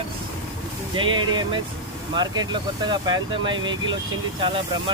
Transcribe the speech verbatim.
జేఏడిఎంఎస్ మార్కెట్లో కొత్తగా ప్యాంథమ్ I vehicle వచ్చింది, చాలా బ్రహ్మాండ